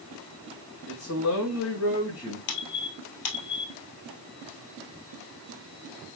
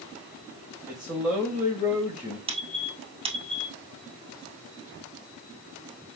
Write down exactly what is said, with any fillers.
It's a lonely road, you